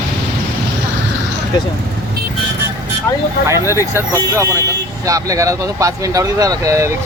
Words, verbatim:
Final रिक्षात बसलो आपण इथं. आपल्या घरापासून पाच मिनिटावरती रिक्षा